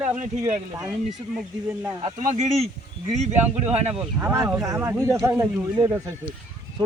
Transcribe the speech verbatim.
আপনি ঠিক হয়ে গেলেন আমি নিশ্চিত মুখ দিবেন না আর তোমার গিড়ি গিড়ি ব্যায়াম করে হয় না বল আমার আমার বুঝা থাকে না হইলে বেচাইছে